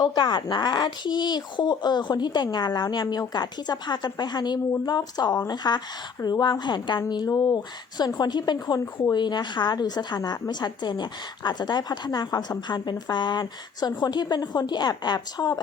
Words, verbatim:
โอกาสนะที่คู่เออคนที่แต่งงานแล้วเนี่ยมีโอกาสที่จะพากันไปฮันนีมูนรอบสองนะคะหรือวางแผนการมีลูกส่วนคนที่เป็นคนคุยนะคะหรือสถานะไม่ชัดเจนเนี่ยอาจจะได้พัฒนาความสัมพันธ์เป็นแฟนส่วนคนที่เป็นคนที่แอบแอบชอบ